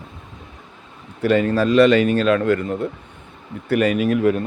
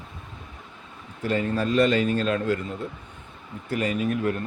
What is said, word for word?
With lining നല്ല ലൈനിങ്ങിലാണ് വരുന്നത്. വിത്ത് ലൈനിങ്ങിൽ വരുന്ന